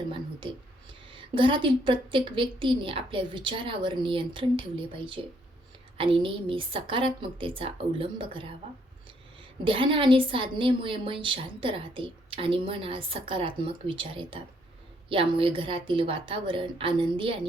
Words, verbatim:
निर्माण होते. घरातील प्रत्येक व्यक्तीने आपल्या विचारावर नियंत्रण ठेवले पाहिजे आणि नेहमी सकारात्मकतेचा अवलंब करावा. ध्यान आणि साधनेमुळे मन शांत राहते आणि मनात सकारात्मक विचार येतात. यामुळे घरातील वातावरण आनंदी आणि